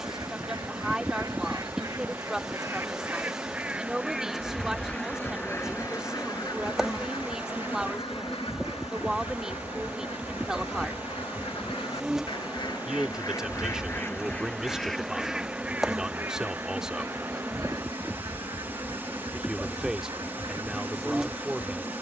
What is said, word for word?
She talked of the high dark wall, indicated roughness from the start, and over these she watched most tenderly, for soon, wherever green leaves and flowers bloomed, the wall beneath grew weak and fell apart. Yield to the temptation, and you will bring mischief upon them, and on yourself also. The human face, and now the broad forehead,